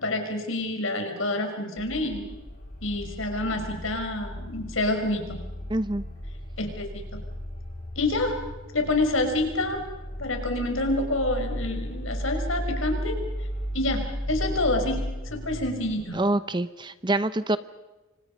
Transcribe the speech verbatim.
para que sí la licuadora funcione y, y se haga masita, se haga juguito, Ujú. espesito. Y ya, le pones salsita para condimentar un poco el- la salsa picante y ya, eso es todo así, súper sencillito. Ok, ya no te